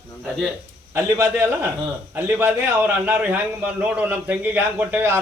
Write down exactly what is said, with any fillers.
ಅದೇ ಅಲ್ಲಿ ಬಾದೆ ಅಲ್ಲ ಅಲ್ಲಿ ಬಾದೆ ಅವ್ರು ಅಣ್ಣಾರು ಹೆಂಗ್ ನೋಡು ನಮ್ಮ ತಂಗಿಗೆ ಹೆಂಗ್ ಕೊಟ್ಟೇವಿ